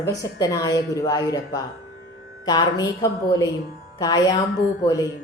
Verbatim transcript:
സർവശക്തനായ ഗുരുവായൂരപ്പ കാർമേഘം പോലെയും കായാമ്പൂ പോലെയും